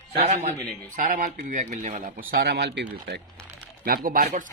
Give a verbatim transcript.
सारा माल मिलेंगे, सारा माल पीवी पैक मिलने वाला आपको, सारा माल पीवी पैक। मैं आपको बारकोड